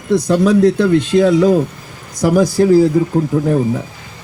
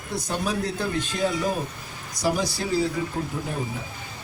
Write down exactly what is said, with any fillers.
సంబంధిత విషయాల్లో సమస్యలు ఎదుర్కొంటూనే ఉన్నారు.